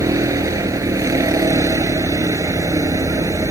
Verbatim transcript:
(no speech)